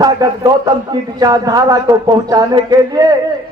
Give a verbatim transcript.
तथागत गौतम की विचारधारा को पहुंचाने के लिए